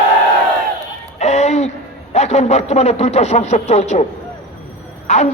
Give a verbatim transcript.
এই এখন বর্তমানে দুইটা সংসদ চলছে।